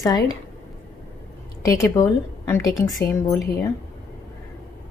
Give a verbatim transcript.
Side, take a bowl. I'm taking same bowl here.